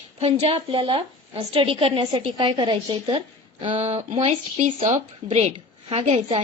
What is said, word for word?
फंजा आपल्याला स्टडी करण्यासाठी काय करायचंय तर मॉइस्ट पीस ऑफ ब्रेड हा घ्यायचा आहे.